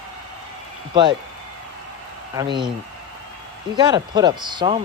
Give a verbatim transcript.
But, I mean, you got to put up some